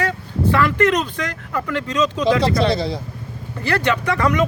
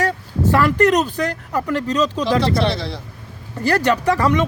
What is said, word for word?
शांति रूप से अपने विरोध को दर्ज करें। ये जब तक हम लोग